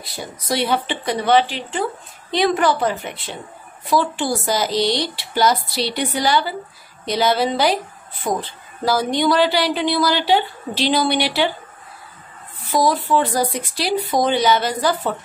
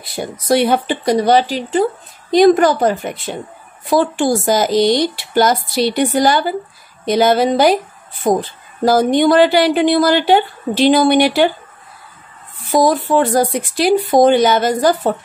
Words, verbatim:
fraction. So you have to convert into improper fraction. four twos are eight plus three is eleven. eleven by four. Now numerator into numerator, denominator. four fours are sixteen, four elevens are forty.